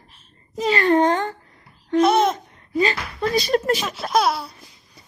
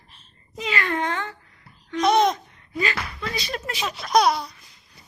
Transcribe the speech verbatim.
Ja. Oh, oh, die slip me.